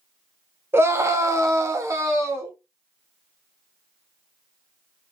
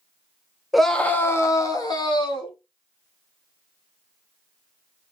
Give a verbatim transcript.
Oh!